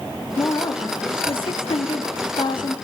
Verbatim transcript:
No, it's six hundred thousand.